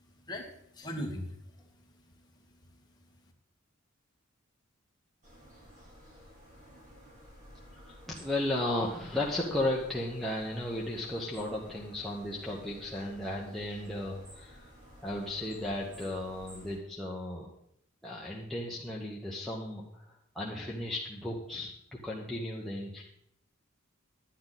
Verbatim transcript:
Right? What do you think? Well, uh, that's a correct thing, and you know we discussed a lot of things on these topics, and at the end, uh, I would say that uh, there's uh, uh, intentionally there's some unfinished books to continue the